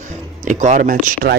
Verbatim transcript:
एक और match try